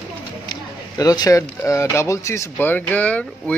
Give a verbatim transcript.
এটা হচ্ছে double cheese burger